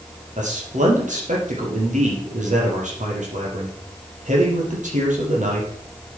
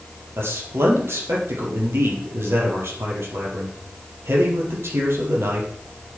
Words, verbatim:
A splendid spectacle indeed is that of our Spider's labyrinth, heavy with the tears of the night,